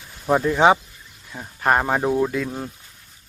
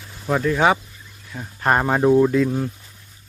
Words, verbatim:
สวัสดีครับพามาดูดิน